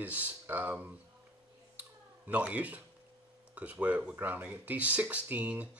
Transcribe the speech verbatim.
is um, not used because we're, we're grounding it. D sixteen